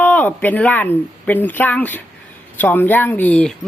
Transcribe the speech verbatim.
เป็นร้านเป็นสร้างซ่อมอย่างดี